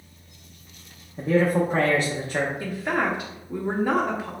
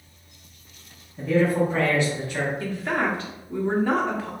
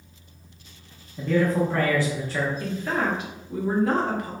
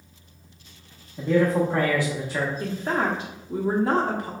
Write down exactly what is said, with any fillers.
The beautiful prayers of the church. In fact, we were not